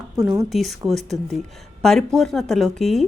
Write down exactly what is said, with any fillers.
మార్పును తీసుకువస్తుంది, పరిపూర్ణతలోకి